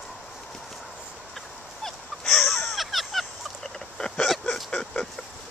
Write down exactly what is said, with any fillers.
(no speech)